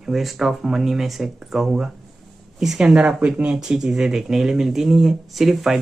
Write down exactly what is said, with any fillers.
Waste of money में से कहूँगा। इसके अंदर आपको इतनी अच्छी चीज़ें देखने के लिए मिलती नहीं है, सिर्फ फाइव